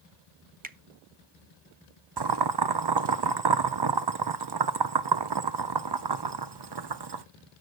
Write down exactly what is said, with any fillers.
(no speech)